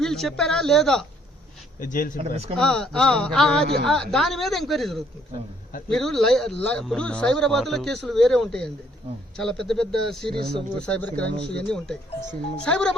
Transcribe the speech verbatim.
వీళ్ళు చెప్పారా లేదా దాని మీద ఎంక్వైరీ జరుగుతుంది. మీరు ఇప్పుడు సైబరాబాద్ లో కేసులు వేరే ఉంటాయండి, చాలా పెద్ద పెద్ద సిరీస్ సైబర్ క్రైమ్స్ ఇవన్నీ ఉంటాయి. సైబరాబాద్